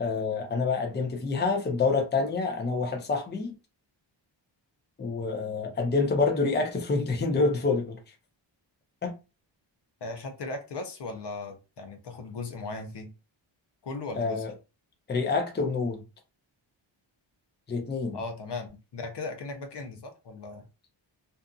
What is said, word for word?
آه، انا بقى قدمت فيها في الدوره الثانيه انا وواحد صاحبي، وقدمت برضو رياكت فرونت اند ويب ديفلوبر. آه، خدت رياكت بس ولا يعني بتاخد جزء معين فيه؟ كله ولا جزء؟ رياكت ونود الاثنين. اه تمام، ده كده اكنك باك اند صح ولا؟